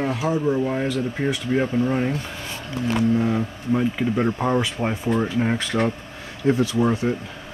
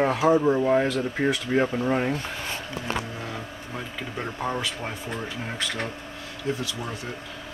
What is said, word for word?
Uh, hardware-wise, it appears to be up and running, and uh, might get a better power supply for it next up, if it's worth it.